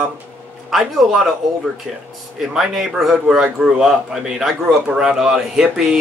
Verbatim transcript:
Um, I knew a lot of older kids in my neighborhood where I grew up. I mean, I grew up around a lot of hippies.